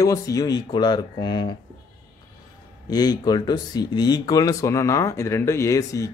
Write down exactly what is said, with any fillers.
ஏவும் சியும் ஈக்குவலாக இருக்கும். ஏ ஈக்குவல் டு சி. இது ஈக்குவல்னு சொன்னோன்னா இது ரெண்டும் ஏசி